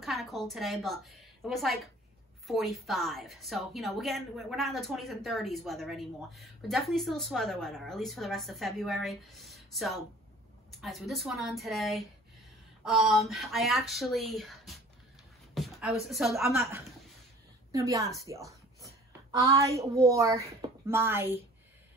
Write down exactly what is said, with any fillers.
kind of cold today, but it was like forty-five. So, you know, again, we're not in the twenties and thirties weather anymore. But definitely still sweater weather, at least for the rest of February. So I threw this one on today. Um, I actually, I was, so I'm not, I'm going to be honest with y'all. I wore my